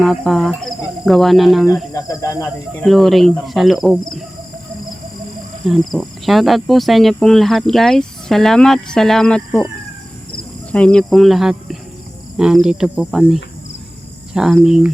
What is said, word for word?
mapagawa na ng flooring sa loob. Yan po. Shout out po sa inyo pong lahat guys. Salamat, salamat po sa inyo pong lahat. Yan, dito po kami sa aming